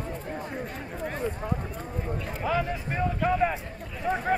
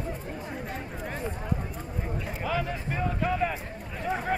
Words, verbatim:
On this field of combat,